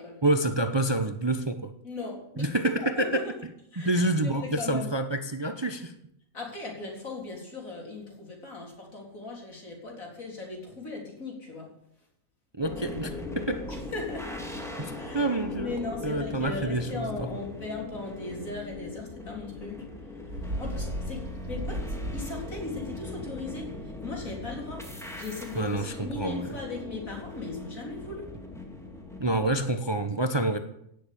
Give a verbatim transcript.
Ouais, ça t'a pas servi de leçon, quoi. Non. Mais juste du bon, ça me fera un taxi gratuit. Après, il y a plein de fois où, bien sûr, euh, ils ne trouvaient pas. Hein. Je partais en courant, j'allais chez mes potes. Après, j'avais trouvé la technique, tu vois. Ok. Ah mon Dieu. Mais non, c'est euh, vrai que rester en, en P un pendant des heures et des heures, c'était pas mon truc. En plus, c'est mes potes, ils sortaient, ils étaient tous autorisés. Moi, j'avais pas le droit. J'ai essayé ouais, non, je comprends, une fois avec mes parents, mais ils ont jamais voulu. Non, en vrai, je comprends. Moi, ça m'aurait